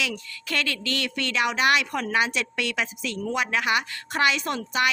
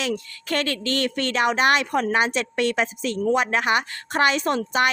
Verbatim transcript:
เครดิตดีฟรีดาวได้ผ่อนนานเจ็ดปีแปดสิบสี่งวดนะคะใครสนใจ